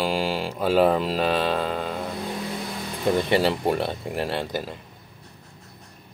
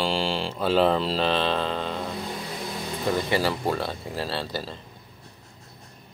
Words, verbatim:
Ang alarm na ikaw siya ng pula. Tingnan natin. Ah.